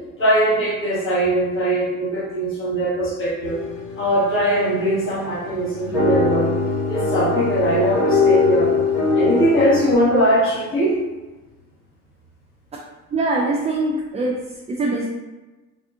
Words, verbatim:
try and take their side and try and look at things from their perspective, or try and bring some happiness into their world. It's something that I want to say here. Anything else you want to add, Shruti? Yeah, I just think it's it's a dis-